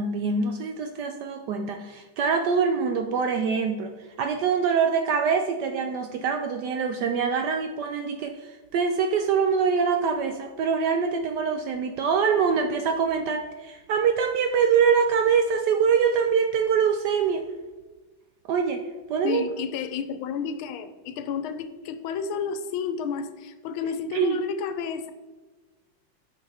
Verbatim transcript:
También, no sé si tú te has dado cuenta que ahora todo el mundo, por ejemplo, a ti te da un dolor de cabeza y te diagnosticaron que tú tienes leucemia, agarran y ponen y que pensé que solo me dolía la cabeza, pero realmente tengo leucemia y todo el mundo empieza a comentar, a mí también me duele la cabeza, seguro yo también tengo leucemia. Oye, ¿podemos? Sí, y te, y te ponen de que, y te preguntan de que cuáles son los síntomas, porque me siento dolor de cabeza.